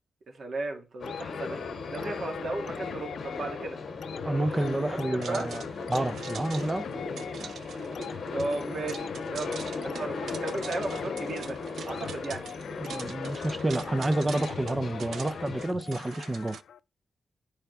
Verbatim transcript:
يا سلام. طب ده خايف اصل اول مكان تروح. طب بعد كده ممكن نروح الهرم. الهرم لا طب ماشي يلا بس هيبقى مشوار كبير بس اعتقد يعني مش مشكله. انا عايز اجرب ادخل الهرم من جوه. انا رحت قبل كده بس ما دخلتوش من جوه.